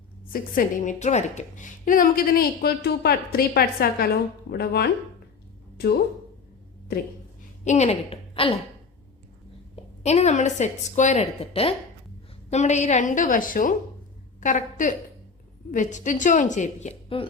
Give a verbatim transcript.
Six centimetre വരയ്ക്കും. ഇനി നമുക്കിതിനെ equal to part three parts ആക്കാലോ. ഇവിടെ വൺ ടു ത്രീ ഇങ്ങനെ കിട്ടും അല്ലേ. ഇനി നമ്മൾ സെറ്റ് സ്ക്വയർ എടുത്തിട്ട് നമ്മുടെ ഈ രണ്ട് വശവും കറക്റ്റ് വെച്ചിട്ട് ജോയിൻ ചെയ്യിപ്പിക്കാം.